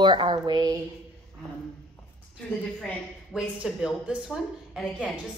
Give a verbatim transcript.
our way um, through the different ways to build this one. And again, just